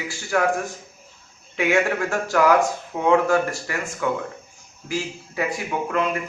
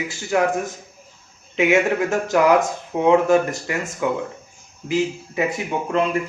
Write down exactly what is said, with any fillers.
fixed charges together with the charge for the distance covered. The taxi booked on the